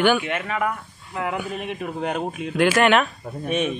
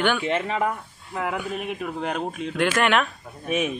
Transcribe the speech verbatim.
ഇത് തേന